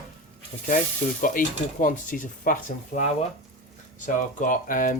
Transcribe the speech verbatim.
Okay, so we've got equal quantities of fat and flour. So I've got um,